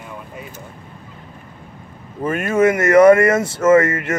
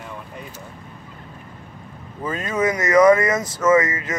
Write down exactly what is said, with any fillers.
Now on Ava. Were you in the audience, or are you just...